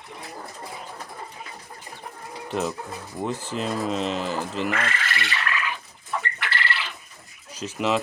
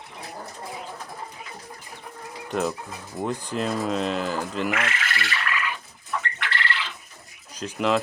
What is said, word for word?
Так, восемь, двенадцать, шестнадцать.